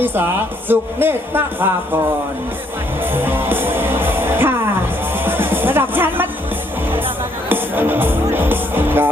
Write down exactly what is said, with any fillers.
นิสาสุขเนตรนภาพรค่ะระดับชั้นมัธยม